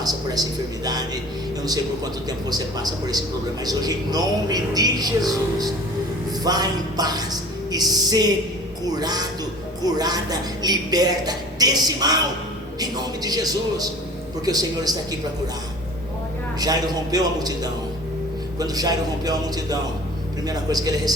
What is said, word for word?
passa por essa enfermidade, eu não sei por quanto tempo você passa por esse problema, mas hoje, em nome de Jesus, vá em paz e ser curado, curada, liberta desse mal, em nome de Jesus, porque o Senhor está aqui para curar. Jairo rompeu a multidão. Quando Jairo rompeu a multidão, a primeira coisa que ele recebeu